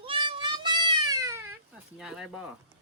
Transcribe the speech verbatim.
ย่างได้บ่